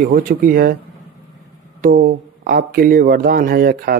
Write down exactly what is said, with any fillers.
हो चुकी है, तो आपके लिए वरदान है यह खाद।